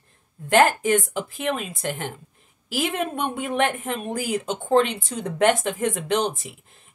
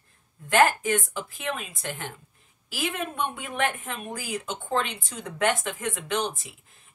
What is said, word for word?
That is appealing to him. Even when we let him lead according to the best of his ability,